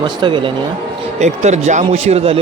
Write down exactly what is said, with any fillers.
मस्त गेल्याने. एक तर जाम उशीर झाले.